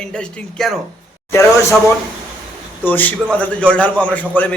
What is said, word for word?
Interesting কেন? তেরো শ্রাবণ, তো শিবের মাথাতে জল ঢালবো আমরা সকলে মিলে।